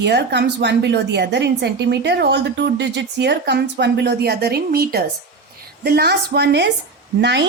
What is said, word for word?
here comes one below the other in centimeter. All the two digits here comes one below the other in meters. The last one is nine